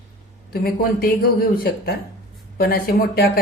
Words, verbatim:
तुम्ही कोणतेही गहू घेऊ शकता, पण असे मोठ्या